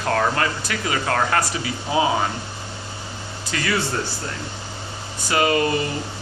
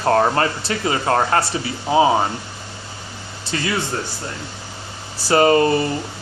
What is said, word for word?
car, my particular car, has to be on to use this thing. So